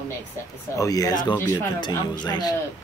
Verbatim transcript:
next episode. Oh yeah, but it's I'm gonna be a continualization. To,